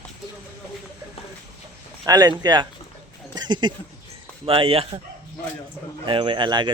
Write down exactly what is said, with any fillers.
Alin kaya? Maya. Maya. Ay, may alaga